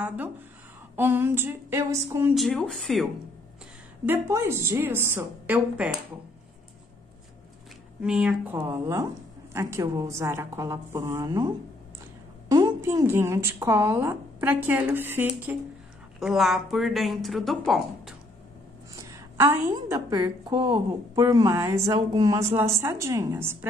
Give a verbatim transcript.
onde eu escondi o fio. Depois disso, eu pego minha cola, aqui eu vou usar a cola pano, um pinguinho de cola para que ele fique lá por dentro do ponto. Ainda percorro por mais algumas laçadinhas,